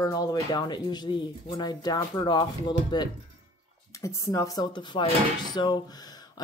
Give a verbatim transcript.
burn all the way down. It usually, when I damper it off a little bit, it snuffs out the fire. So